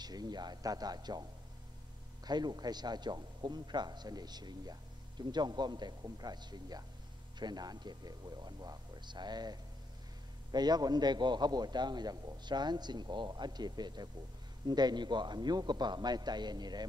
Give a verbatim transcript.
悬崖大大จ้องใครลูกใครชาจ้องคุ้มพระเสด็จชิริยาจุ่มจ้องก้มแต่คุ้มพระชิริยาเทรนานเทเพอวยอ่อนว่าก็ใส่แต่ยักษ์อันใดก็เขาบอกจังอย่างก็สารสิ่งก็อันเทเพแต่กูอันใดนี่ก็อายุก็ป่าไม่ตายนี่แหละ